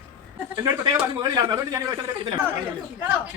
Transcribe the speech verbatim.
എന്നോട് പ്രത്യേകം പറഞ്ഞു മുകളിലാണ് അതുകൊണ്ട് ഞാൻ